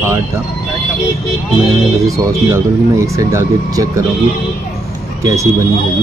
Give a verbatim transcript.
Hard था। मैंने वैसे सॉस में डालता हूँ, लेकिन मैं एक साइड डाल के चेक कर रहा हूँ कि कैसी बनी होगी।